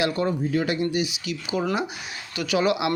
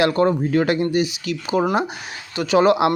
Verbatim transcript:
খেয়াল করো, ভিডিওটা কিন্তু স্কিপ করো না। তো চলো